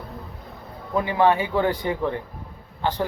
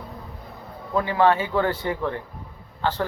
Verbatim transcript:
পূর্ণিমা হে করে সে করে। আসলে